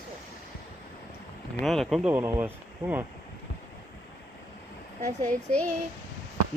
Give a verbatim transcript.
Na, da kommt aber noch was. Guck mal. Das hält sich.